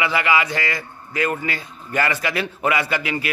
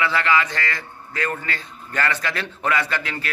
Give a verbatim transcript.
था आज है बे उठने ग्यारस का दिन और आज का दिन के